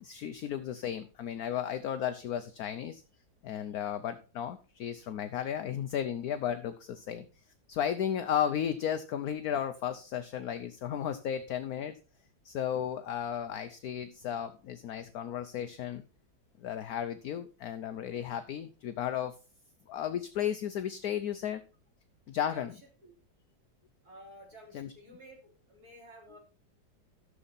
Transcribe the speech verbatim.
She she looks the same. I mean, I wa- I thought that she was a Chinese, and uh, but no, she is from Meghalaya inside India, but looks the same. So I think uh, we just completed our first session. Like it's almost there ten minutes. So uh, actually, it's uh, it's a nice conversation that I had with you, and I'm really happy to be part of. Uh, which place you said? Which state you said? Jharkhand. Jamshedpur. Uh, Jamshedpur. You may may have uh,